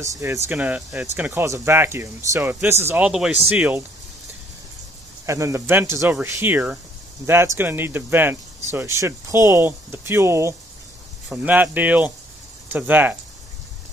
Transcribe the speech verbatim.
it's gonna it's gonna cause a vacuum. So if this is all the way sealed and then the vent is over here, that's gonna need to vent, so it should pull the fuel from that deal to that.